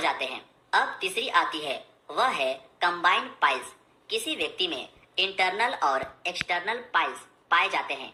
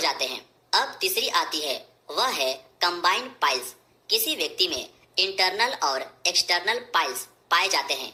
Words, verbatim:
जाते हैं। अब तीसरी आती है, वह है कंबाइंड पाइल्स। किसी व्यक्ति में इंटरनल और एक्सटर्नल पाइल्स पाए जाते हैं।